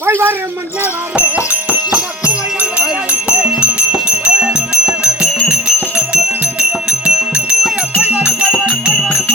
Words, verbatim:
போய் வர மண்ணே வாரே